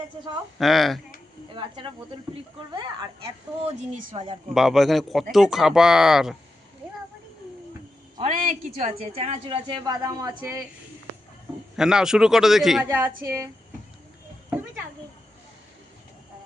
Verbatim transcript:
হ্যাঁ বাচ্চাটা বোতল ফ্লিপ করবে আর এত জিনিস বাজার করবে। বাবা এখানে কত খাবার, অনেক কিছু আছে, চানাচুর আছে, বাদাম আছে। হ্যাঁ নাও শুরু করো দেখি। ভাজা আছে।